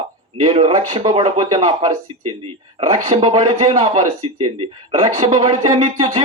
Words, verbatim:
నేను రక్షింపబడపోతే నా పరిస్థితి ఏంది, రక్షింపబడితే నా పరిస్థితి ఏంది, రక్షింపబడితే నిత్య జీవం